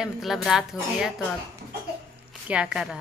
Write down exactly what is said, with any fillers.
मतलब रात हो गया तो अब क्या कर रहा है।